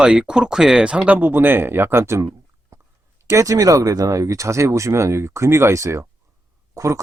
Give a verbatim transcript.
이 코르크의 상단 부분에 약간 좀 깨짐이라 그래야 되나, 여기 자세히 보시면 여기 금이가 있어요. 코르크